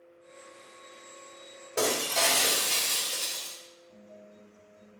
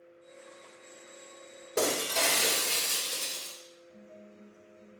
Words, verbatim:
(no speech)